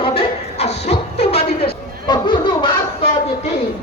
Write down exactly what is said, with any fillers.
হবে আর সত্যবাদীদের